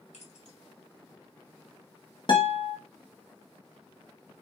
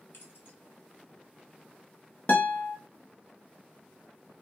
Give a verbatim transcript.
(no speech)